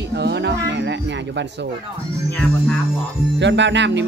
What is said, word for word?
เออเนาะนี่แหละหญ้าอยู่บ้านโซ่หญ้าบ่ท้าบ่จนบ่าวน้ำนี่